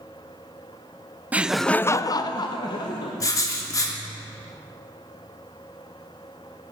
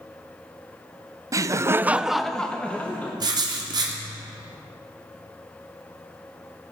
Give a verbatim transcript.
(no speech)